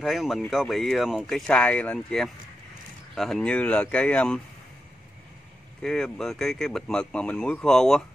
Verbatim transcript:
Thấy mình có bị một cái sai là anh chị em, là hình như là cái cái cái cái bịch mực mà mình muối khô á,